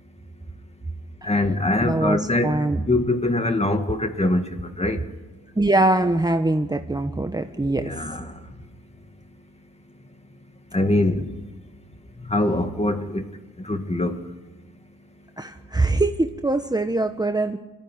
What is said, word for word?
And I have No, heard it's that fine. you people have a long coated German Shepherd, right? Yeah, I'm having that long coated. Yes. Yeah. I mean, how awkward it, it would look. It was very awkward and